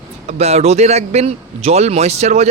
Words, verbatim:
রোদে রাখবেন, জল ময়েশ্চার বজায়